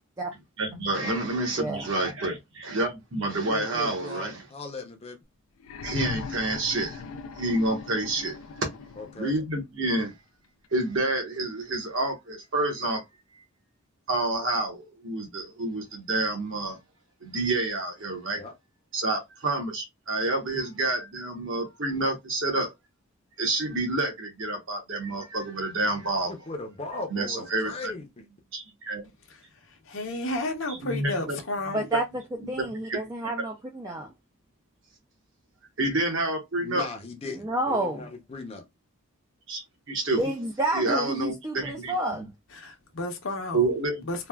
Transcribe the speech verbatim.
Yeah. Uh, let me let me say this right quick. Y'all about the White Howard, right? Holler at me, baby. He ain't paying shit. He ain't gonna pay shit. Okay. Reason being, his dad, his his uncle, his first uncle, Paul Howard, who was the who was the damn uh, the D A out here, right? Yeah. So I promise you, however his goddamn uh, pre-knuckle set up, it should be lucky to get up out that motherfucker with a damn ball. With a ball, and that's everything. He ain't had no prenup, but that's the thing. He doesn't have no prenup. He didn't have a prenup. Nah, he didn't. No. He didn't have a prenup. He still exactly. Yeah, I don't know. He's stupid as fuck. But Scrum, but